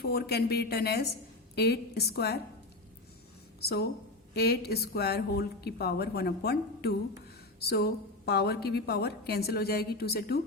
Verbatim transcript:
four can be written as eight square. So eight square whole की power one upon two. So power की भी power cancel हो जाएगी two से two.